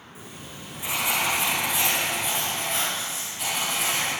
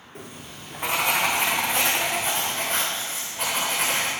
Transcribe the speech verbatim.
(no speech)